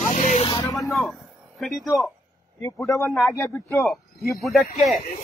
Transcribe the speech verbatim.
ಆದ್ರೆ ಈ ಮರವನ್ನು ಕಡಿದು ಈ ಬುಡವನ್ನು ಹಾಗೆ ಬಿಟ್ಟು ಈ ಬುಡಕ್ಕೆ